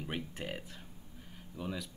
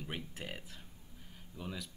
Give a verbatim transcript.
rated. 이거는